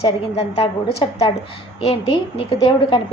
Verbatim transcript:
జరిగిందంతా కూడా చెప్తాడు. ఏంటి నీకు దేవుడు కనిపి